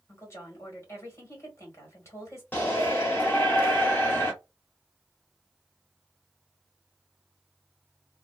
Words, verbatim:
Uncle John ordered everything he could think of and told his...